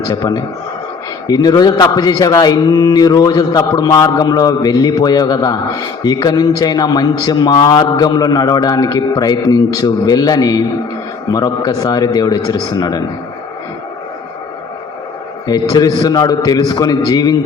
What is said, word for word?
చెప్పండి. ఇన్ని రోజులు తప్పు చేసావు కదా, ఇన్ని రోజులు తప్పుడు మార్గంలో వెళ్ళిపోయావు కదా, ఇక నుంచైనా మంచి మార్గంలో నడవడానికి ప్రయత్నించు వెళ్ళని మరొక్కసారి దేవుడు హెచ్చరిస్తున్నాడండి. హెచ్చరిస్తున్నాడు. తెలుసుకొని జీవించి